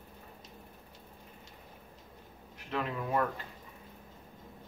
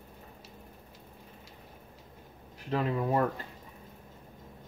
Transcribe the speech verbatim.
She don't even work.